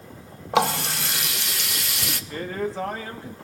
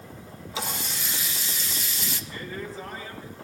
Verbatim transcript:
It is I am